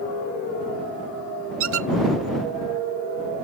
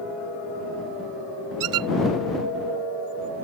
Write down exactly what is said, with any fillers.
(no speech)